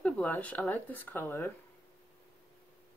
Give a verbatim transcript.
The blush, I like this color.